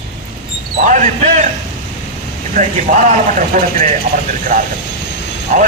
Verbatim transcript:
பாதி பேர் இன்றைக்கு பாராளுமன்ற கூடத்திலே அமர்ந்திருக்கிறார்கள்.